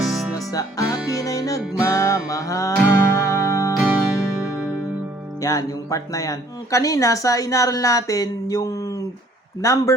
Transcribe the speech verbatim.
na sa akin ay nagmamahal. Yan, yung part na yan. Kanina sa inaral natin, yung number